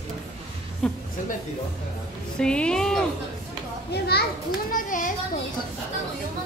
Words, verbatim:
¿Es mentiroso? Sí. Llevas uno de estos.